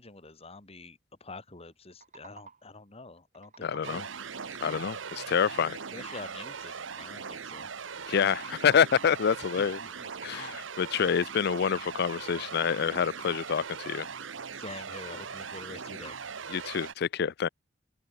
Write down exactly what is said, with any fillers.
with a zombie apocalypse is I don't I don't know. I don't think I don't know. I don't know. It's terrifying. Yeah, that's hilarious. But Trey, it's been a wonderful conversation. I, I've had a pleasure talking to you. Same here. I hope you enjoy the rest of your day. You too. Take care. Thanks.